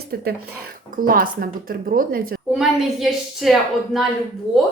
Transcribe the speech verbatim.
Класна бутербродниця. У мене є ще одна любов.